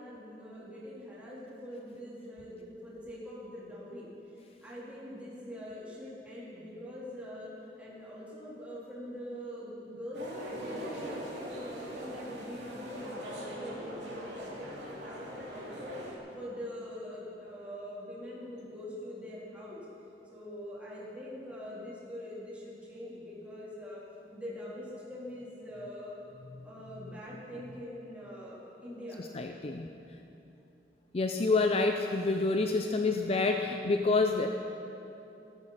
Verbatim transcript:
uh, getting harassed for this uh, for the sake of the dowry. I think this uh, should end because uh, and also uh, from the girls' side, for the uh, women who goes to their house. So I think uh, this uh, this should change because uh, the dowry system is uh, a bad thing in uh, India. Society. Yes, you are right. The dowry system is bad because